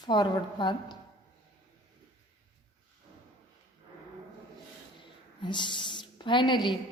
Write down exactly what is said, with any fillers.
forward path. And finally